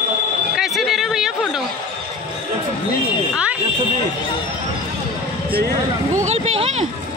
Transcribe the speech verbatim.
कैसे दे रहे हो भैया फोटो? गूगल पे है?